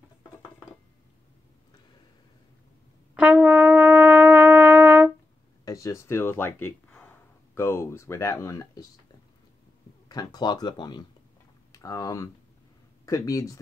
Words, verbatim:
It just feels like it goes, where that one is, kind of clogs up on me. Um, could be